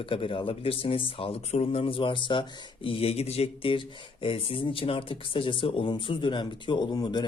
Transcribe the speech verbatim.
haberi alabilirsiniz. Sağlık sorunlarınız varsa iyiye gidecektir. Sizin için artık kısacası olumsuz dönem bitiyor, olumlu dönem